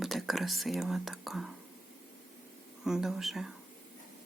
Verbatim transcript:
Буде красива така. Дуже.